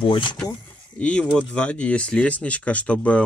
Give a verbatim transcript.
бочку. И вот сзади есть лестничка, чтобы